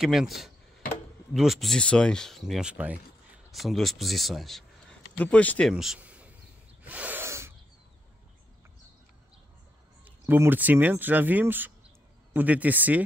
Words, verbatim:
praticamente duas posições, digamos bem, são duas posições. Depois temos o amortecimento, já vimos, o D T C,